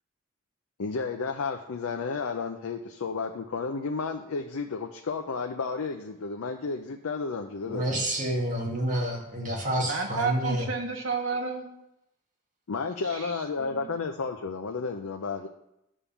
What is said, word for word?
این جدیده حرف میزنه الان هی که صحبت میکنه میگه من اگزیت ده. خب چیکار کنم؟ علی بهاری اگزیت داده، من که اگزیت ندادم که داداش. مرسی ممنونم. این دفعه از من حرفم پایینه. شنیده شاوره من که الان حقیقتا اسهال شدم، حالا نمیدونم بقیه.